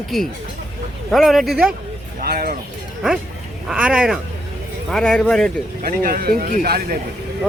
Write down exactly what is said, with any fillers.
கி எவ்வளோ ரேட்டு இது? ஆறாயிரம் ஆறாயிரம் ரூபாய் ரேட்டு பிங்கி.